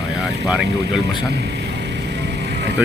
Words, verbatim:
Ayan, parang Yudol Masan. Ito